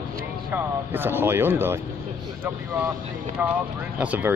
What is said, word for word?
It's a Hyundai. That's a very